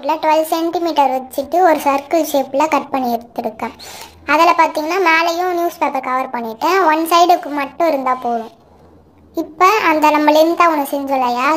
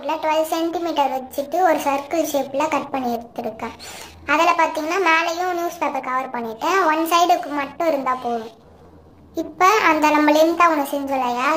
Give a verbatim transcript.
Twelve centimetre வச்சுட்டு ஒரு circle ஷேப்பில் கட் பண்ணி எடுத்துருக்கேன். அதில் பார்த்தீங்கன்னா மேலேயும் நியூஸ் பேப்பர் கவர் பண்ணிவிட்டேன். ஒன் சைடுக்கு மட்டும் இருந்தால் போதும். இப்போ அந்த நம்ம லென்த்தாக ஒன்று செஞ்சோம் இல்லையா,